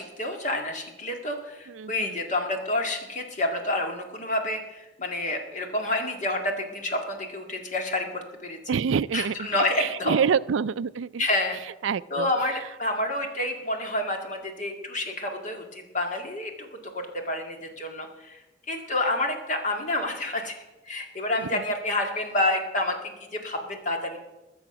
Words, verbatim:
শিখতেও চায় না। শিখলে তো হুম, হয়েই যেত। আমরা তো আর শিখেছি। আমরা তো আর অন্য কোনোভাবে মানে এরকম হয়নি যে হঠাৎ একদিন স্বপ্ন দেখে উঠেছি আর শাড়ি পরতে পেরেছি। তা তো নয় একদম। এরকম হ্যাঁ, তো একদম। আমার আমারও এটাই মনে হয় মাঝে, মাঝে যে একটু শেখা বোধহয় উচিত। বাঙালি এটুকু তো করতে পারে নিজের জন্য। কিন্তু আমার একটা আমি না মাঝে, মাঝে এবার আমি জানি আপনি হাসবেন বা একটা আমাকে কি যে ভাববেন তা জানি।